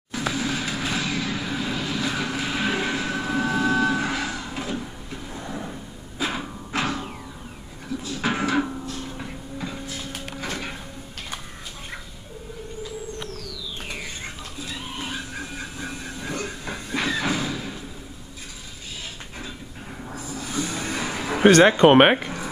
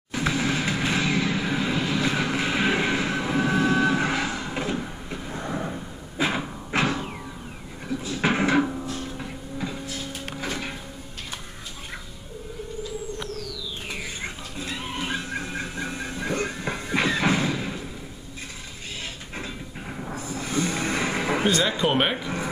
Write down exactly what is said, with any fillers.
Who's that, Cormac?